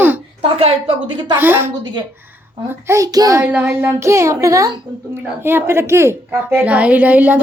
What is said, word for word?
তাকায় তোর দিকে তাকায় আমগো দিকে এই কে লা ইলাহা ইল্লাল্লাহ কে আপনারা এই আপনারা কে লা ইলাহা ইল্লাল্লাহ